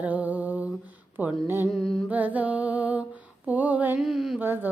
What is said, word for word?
பொன்னென்பதோ பூவென்பதோ